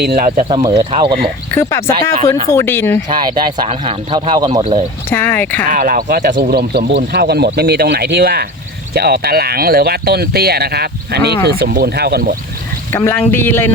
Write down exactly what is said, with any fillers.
ดินเราจะเสมอเท่ากันหมดคือปรับสภาพฟื้นฟูดินใช่ได้สารอาหารเท่าๆกันหมดเลยใช่ค่ะข้าวเราก็จะอุดมสมบูรณ์เท่ากันหมดไม่มีตรงไหนที่ว่าจะออกตาหลังหรือว่าต้นเตี้ยนะครับอันนี้คือสมบูรณ์เท่ากันหมดกำลังดีเลย